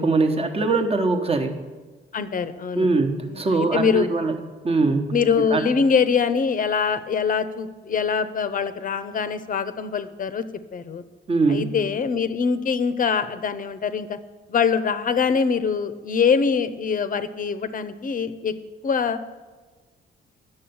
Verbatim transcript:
అనేసి అట్లా గూడా అంటారు ఒక్కొక్కసారి. అంటారు. అవును. హ్మ్. సో, అయితే మీరు అట్లాంటి వాళ్ళ హ్మ్. మీరు అట్ లివింగ్ ఏరియాని ఎలా ఎలా చూ ఎలా ప వాళ్ళకి రాంగానే స్వాగతం పలుకుతారో చెప్పారు. హ్మ్. అయితే మీరు ఇంకే ఇంకా దాన్నేమంటారు, ఇంకా వాళ్ళు రాగానే మీరు ఏమి ఈ వారికి ఇవ్వటానికి ఎక్కువ